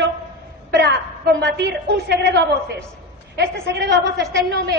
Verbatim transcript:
para combatir un segredo a voces. Este segredo a voces ten nome